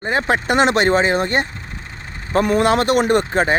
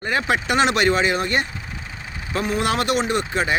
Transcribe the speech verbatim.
വളരെ പെട്ടെന്നാണ് പരിപാടികൾ നോക്കിയാൽ. അപ്പം മൂന്നാമത്തെ കൊണ്ട് വെക്കട്ടെ.